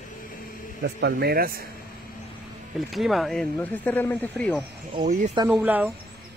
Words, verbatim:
las palmeras. El clima, eh, no es que esté realmente frío, hoy está nublado,